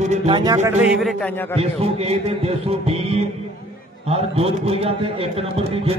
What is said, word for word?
ਟਾਈਆਂ ਕੱਢਦੇ ਸੀ ਵੀਰੇ, ਟਾਈਆਂ ਕੱਢਦੇ ਹੋ। ਤਿੰਨ ਸੌ ਵੀਹ ਹਰ ਜੋਧਪੁਰੀਆ ਤੇ ਇੱਕ ਨੰਬਰ ਦੀ